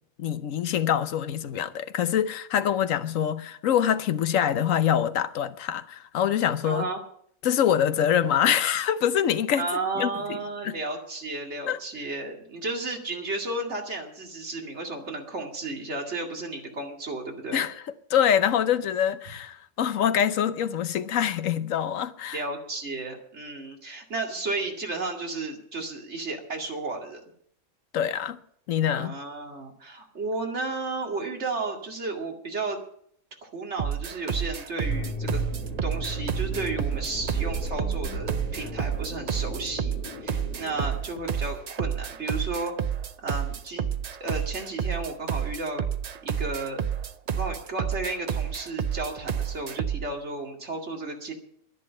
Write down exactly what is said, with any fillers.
你你先告诉我你怎么样的人。可是他跟我讲说，如果他停不下来的话，要我打断他。然后我就想说，嗯哼，这是我的责任吗？不是你应该自己要停。啊，了解了解，你就是警觉说他既然有自知之明，为什么不能控制一下？这又不是你的工作，对不对？对，然后我就觉得，哦，我不知道该说用什么心态，你知道吗？了解，嗯，那所以基本上就是就是一些爱说话的人。对啊，你呢？啊，我呢，我遇到就是我比较苦恼的，就是有些人对于这个东西，就是对于我们使用操作的平台不是很熟悉，那就会比较困难。比如说，嗯，今呃前几天我刚好遇到一个，刚好刚好在跟一个同事交谈的时候，我就提到说，我们操作这个界